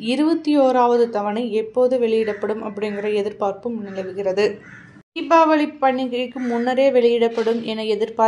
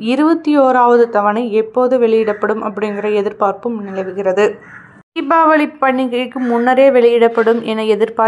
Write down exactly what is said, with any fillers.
இருபத்தி ஓராவது தவணை எப்போது வெளியிடப்படும் அப்படிங்கிற எதிர்பார்ப்பும் நிலவுகிறது. தீபாவளி பண்டிகைக்கு முன்னரே வெளியிடப்படும் என எதிர்பார்ப்பு